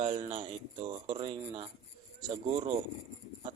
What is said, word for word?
na ito ring na sa guro at